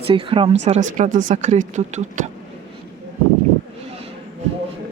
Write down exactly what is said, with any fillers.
Цей храм зараз, правда, закрито тут.